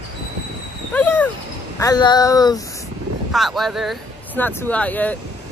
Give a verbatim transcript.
But yeah, I love hot weather. It's not too hot yet.